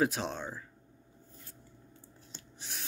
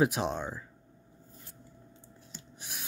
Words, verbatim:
Avatar.